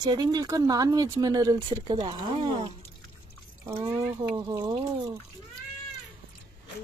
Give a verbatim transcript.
செடிங்களுக்கு non veg minerals இருக்குதா? ஓஹோஹோ.